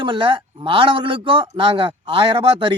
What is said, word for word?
மட்டுமல்ல மாணவர்களுக்கும் நாங்கள் ஆயிரம் ரூபாய் தருகிறோம்.